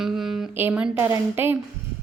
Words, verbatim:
ఏమంటారంటే